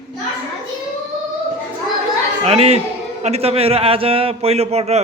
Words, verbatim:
अनि अनि तपाईहरु आज पहिलो पल्ट